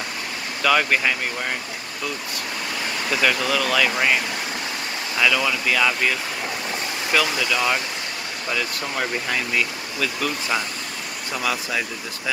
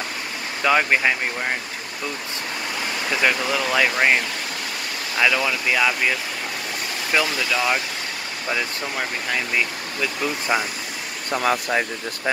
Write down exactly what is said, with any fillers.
Dog behind me wearing boots because there's a little light rain. I don't want to be obvious and film the dog, but it's somewhere behind me with boots on. So I'm outside the dispensary.